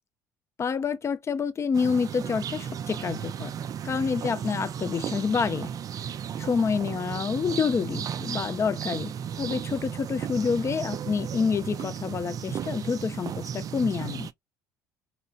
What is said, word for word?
বারবার চর্চা বলতে নিয়মিত চর্চা সবচেয়ে কার্যকর। কারণ এতে আপনার আত্মবিশ্বাস বাড়ে। সময় নেওয়াও জরুরি বা দরকারি। তবে ছোট, ছোট সুযোগে আপনি ইংরেজি কথা বলার চেষ্টা দ্রুত সংকোচটা কমিয়ে আনে।